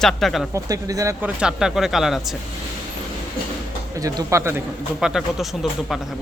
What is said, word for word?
চারটা কালার, প্রত্যেকটা ডিজাইনের করে চারটা করে কালার আছে। এই যে দোপাট্টা দেখুন, দোপাট্টা কত সুন্দর দোপাট্টা থাকবে।